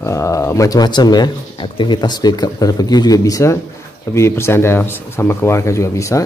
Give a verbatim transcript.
uh, macam-macam ya, aktivitas barbecue juga bisa, tapi bercanda sama keluarga juga bisa.